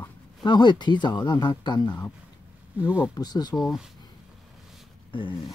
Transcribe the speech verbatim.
它会提早让它干啊。如果不是说，呃，